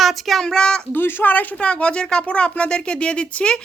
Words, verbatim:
আজকে আমরা দুইশো আড়াইশো টাকা গজের কাপড়ও আপনাদেরকে দিয়ে দিচ্ছি।